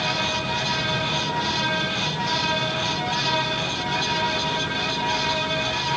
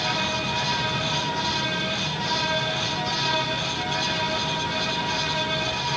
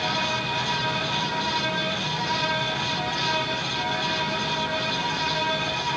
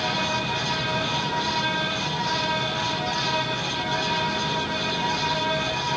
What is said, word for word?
(no speech)